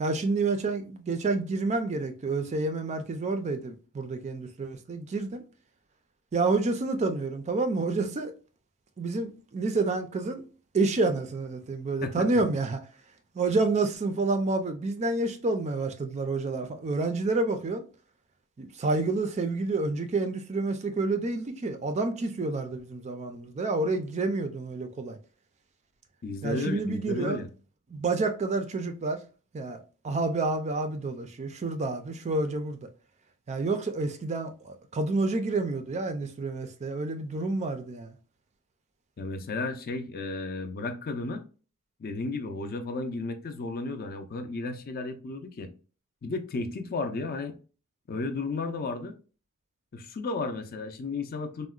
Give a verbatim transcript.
Ya şimdi geçen, geçen girmem gerekti. ÖSYM merkezi oradaydı. Buradaki endüstri üniversitede. Girdim. Ya hocasını tanıyorum, tamam mı? Hocası bizim liseden kızın eşi, anasını satayım, böyle tanıyorum ya. Hocam nasılsın falan muhabbet. Bizden yaşıt olmaya başladılar hocalar falan. Öğrencilere bakıyor. Saygılı, sevgili. Önceki endüstri meslek öyle değildi ki. Adam kesiyorlardı bizim zamanımızda. Ya oraya giremiyordun öyle kolay. Bizde Ya öyle şimdi bir bizde giriyor. öyle. Bacak kadar çocuklar. Ya abi abi abi dolaşıyor. Şurada abi, şu hoca burada. Ya yoksa eskiden kadın hoca giremiyordu ya endüstri mesleğe. Öyle bir durum vardı ya. Ya mesela şey e, bırak kadını dediğin gibi hoca falan girmekte zorlanıyordu. Hani o kadar iğrenç şeyler yapılıyordu ki. Bir de tehdit vardı ya hani öyle durumlar da vardı. E, Şu da var mesela şimdi insana tıp